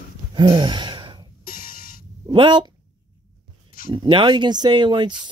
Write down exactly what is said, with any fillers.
Well, now you can say, like,